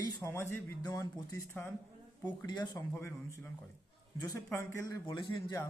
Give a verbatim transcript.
এই সমাজে বিদ্যমান প্রতিষ্ঠান প্রক্রিয়া সম্ভবের অনুশীলন করে। জোসেফ ফ্রাঙ্কেল বলেছেন যে